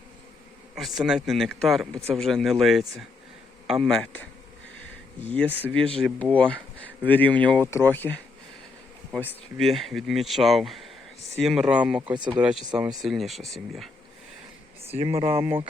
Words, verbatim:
Ось це навіть не нектар, бо це вже не леється, а мед. Є свіжий, бо вирівнював трохи. Ось тобі відмічав сім рамок. Ось це, до речі, найсильніша сім'я. сім рамок.